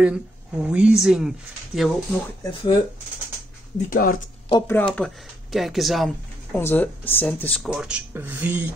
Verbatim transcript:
Een Weezing. Die hebben we ook nog even die kaart oprapen. Kijk eens aan. Onze Centiskorch V.